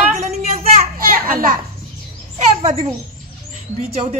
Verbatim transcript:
Gila ni ngeza. Eh Allah. Eh Fatimou. Bi cewde